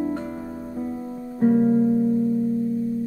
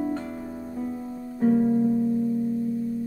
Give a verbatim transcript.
(no speech)